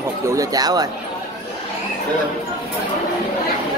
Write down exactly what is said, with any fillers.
Phục vụ cho cháu ơi.